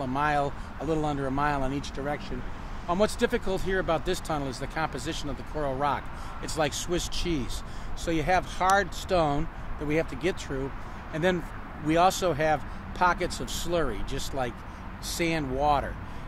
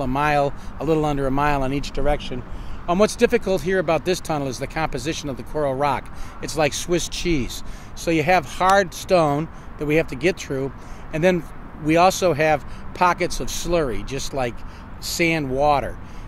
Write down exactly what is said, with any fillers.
a mile, a little under a mile in each direction. Um, what's difficult here about this tunnel is the composition of the coral rock. It's like Swiss cheese. So you have hard stone that we have to get through, and then we also have pockets of slurry, just like sand water.